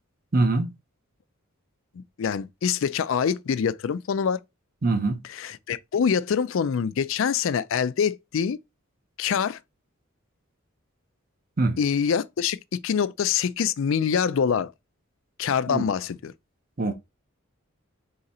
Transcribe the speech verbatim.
Hı hı. Yani İsveç'e ait bir yatırım fonu var. Hı hı. Ve bu yatırım fonunun geçen sene elde ettiği kar Hı. e, yaklaşık iki nokta sekiz milyar dolar. Kardan bahsediyorum. Bu.